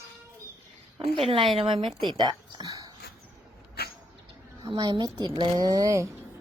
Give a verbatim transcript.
มันเป็นไรทำไมไม่ติดอ่ะทำไมไม่ติดเลย